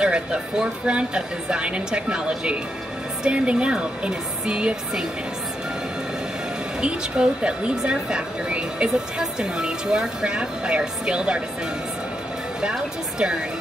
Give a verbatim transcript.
They're at the forefront of design and technology, standing out in a sea of sameness. Each boat that leaves our factory is a testimony to our craft by our skilled artisans. Bow to stern,